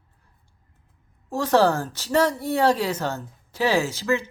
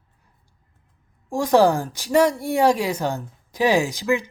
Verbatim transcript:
우선 지난 이야기에선 제십일